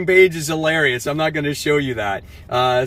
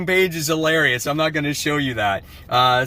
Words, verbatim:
page is hilarious. I'm not going to show you that. Uh,